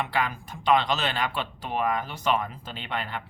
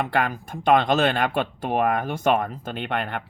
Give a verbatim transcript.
ทำการขั้นตอนเขาเลยนะครับกดตัวลูกศรตัวนี้ไปนะครับ